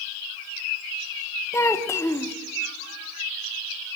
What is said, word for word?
Your turn.